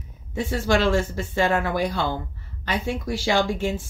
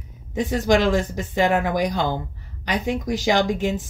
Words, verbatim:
This is what Elizabeth said on her way home. I think we shall begin